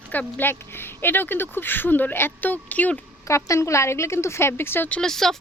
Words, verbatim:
Black, এটাও কিন্তু খুব সুন্দর, এত কিউট কাপ্তানগুলো। আর এগুলো কিন্তু ফ্যাব্রিক্সটা হচ্ছিলো সফট